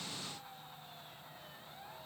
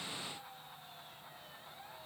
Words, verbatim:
(no speech)